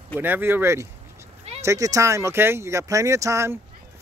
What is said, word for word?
Whenever you're ready. Take your time, okay? You got plenty of time.